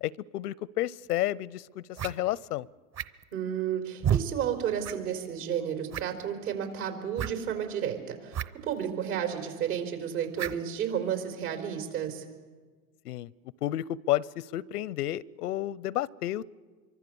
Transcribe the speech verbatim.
é que o público percebe e discute essa relação. Hum, e se o autor assim desses gêneros trata um tema tabu de forma direta, o público reage diferente dos leitores de romances realistas? Sim, o público pode se surpreender ou debater o